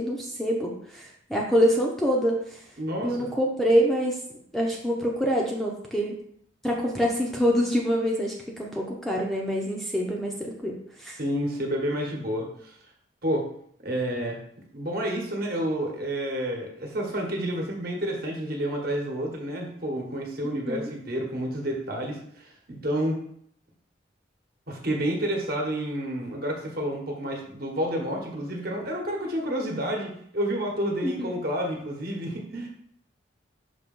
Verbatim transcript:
no sebo. É a coleção toda. Eu não Nossa. comprei, mas acho que vou procurar de novo, porque pra comprar assim todos de uma vez acho que fica um pouco caro, né? Mas em sebo é mais tranquilo. Sim, sebo é bem mais de boa. Pô, é... bom é isso, né? Eu, é... Essas franquias de livro é sempre bem interessante, a gente lê um atrás do outro, né? Pô, conhecer o universo Uhum. inteiro com muitos detalhes. Então, eu fiquei bem interessado em. Agora que você falou um pouco mais do Voldemort, inclusive, que era um, era um cara que eu tinha curiosidade. Eu vi o ator dele em Uhum. Conclave, inclusive.